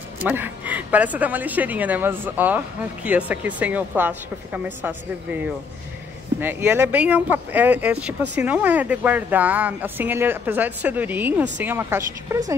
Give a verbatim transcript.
Parece até uma lixeirinha, né? Mas ó, aqui, essa aqui sem o plástico fica mais fácil de ver, ó. Né? E ela é bem, é, um, é, é tipo assim, não é de guardar, assim, ele, apesar de ser durinho, assim, é uma caixa de presente.